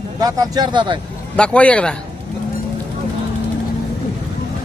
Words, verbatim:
दाताला चार दात आहे. दाखवा एकदा.